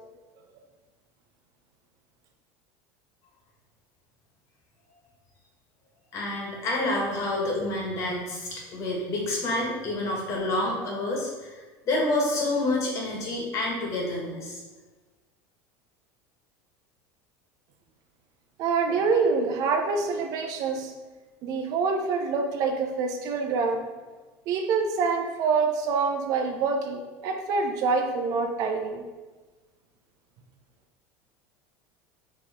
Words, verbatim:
And I love how the woman danced with big smile even after long hours. There was so much energy and togetherness. Uh, during harvest celebrations, the whole field looked like a festival ground. People sang folk songs while working and felt joyful, not tiring.